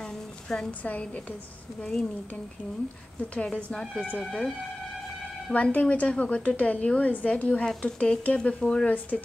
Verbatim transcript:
and front side it is very neat and clean. The thread is not visible. One thing which I forgot to tell you is that you have to take care before uh, stitching